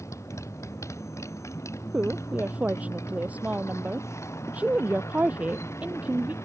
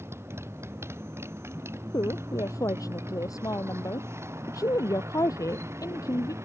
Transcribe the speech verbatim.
True, we are fortunately a small number, but you and your car here, inconvenient.